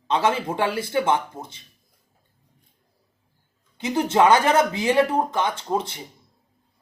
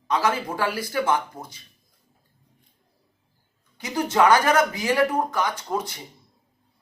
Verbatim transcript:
আগামী ভোটার লিস্টে বাদ পড়ছে। কিন্তু যারা যারা বিএলএ টুর কাজ করছে